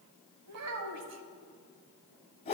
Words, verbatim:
Mouse.